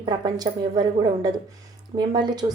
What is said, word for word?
ప్రపంచం ఎవ్వరు కూడా ఉండదు. మిమ్మల్ని చూసి